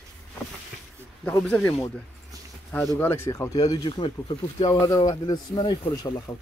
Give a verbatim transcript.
دخلوا بزاف لي موديل. هادو جالكسي خوتي، هادو يجيو كيما البوف، البوف تاعو هذا واحد السيمانه يدخل ان شاء الله خوتي.